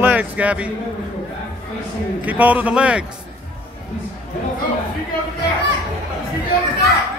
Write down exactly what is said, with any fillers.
Legs, Gabby. Keep hold of the legs.